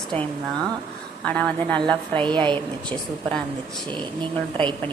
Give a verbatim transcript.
Time தான். ஆனால் வந்து நல்லா ஃப்ரை ஆகிருந்துச்சு, சூப்பராக இருந்துச்சு. நீங்களும் ட்ரை பண்ணி